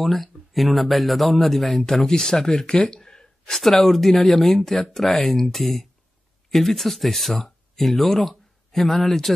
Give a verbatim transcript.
in una bella donna diventano, chissà perché, straordinariamente attraenti. Il vizio stesso, in loro, emana leggerezza.